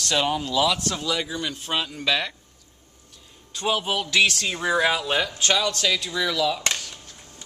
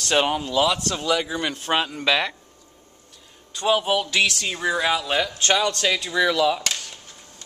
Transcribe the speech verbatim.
set on, lots of legroom in front and back. twelve volt D C rear outlet, child safety rear locks.